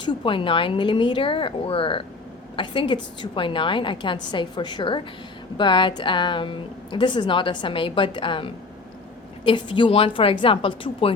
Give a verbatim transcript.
two point nine millimeter, or I think it's two point nine, I can't say for sure, but um, this is not S M A. But um, if you want, for example, two point